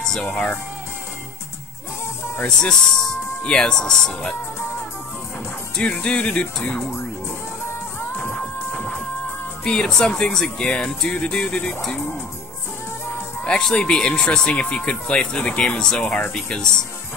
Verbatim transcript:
Zohar. Or is this... Yeah, this is Silhouette. Do-do-do-do-do-do. Beat up some things again. Do-do-do-do-do-do. It'd actually be interesting if you could play through the game of Zohar, because